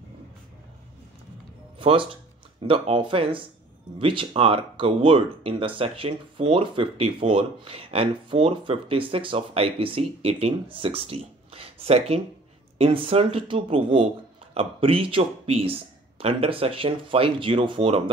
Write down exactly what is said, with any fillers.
First, the offense which are covered in the section four fifty-four and four fifty-six of I P C eighteen sixty. Second, insult to provoke a breach of peace under section five oh four of the